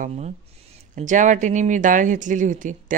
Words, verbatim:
मग ज्या वाटीने मी डाळ घेतलेली होती त्या